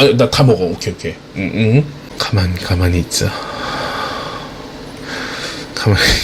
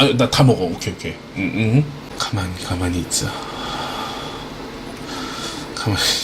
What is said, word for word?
아, 나 다 먹어. 오케이 오케이. 응 응. 가만히 가만히 있자. 가만히.